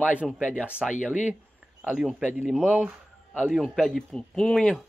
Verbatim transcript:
Mais um pé de açaí ali. Ali um pé de limão. Ali um pé de pupunha.